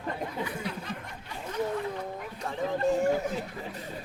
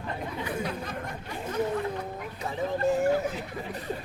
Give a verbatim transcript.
கடவுளே